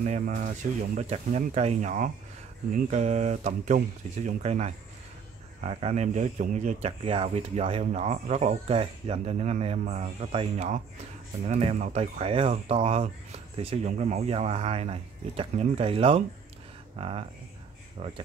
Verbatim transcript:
Anh em uh, sử dụng để chặt nhánh cây nhỏ, những cây tầm trung thì sử dụng cây này. À, các anh em sử dụng chặt gà, vịt, giò, heo nhỏ rất là ok, dành cho những anh em uh, có tay nhỏ. Còn những anh em nào tay khỏe hơn, to hơn thì sử dụng cái mẫu dao A hai này để chặt nhánh cây lớn. À, rồi chặt